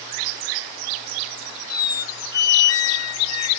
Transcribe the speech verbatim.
(no speech)